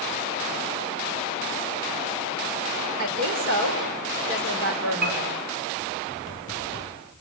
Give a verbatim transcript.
I think so. Doesn't that normal?